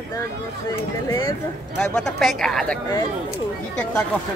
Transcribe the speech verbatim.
Dando você, beleza? Vai, bota pegada aqui. É, sim. O que é que tá gostando?